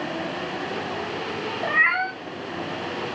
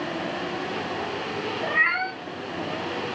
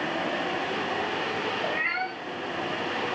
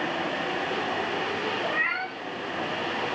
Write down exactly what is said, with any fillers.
(no speech)